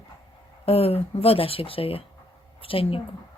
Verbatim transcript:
Woda się grzeje w czajniku.